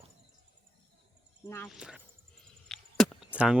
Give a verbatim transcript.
नाही सांगू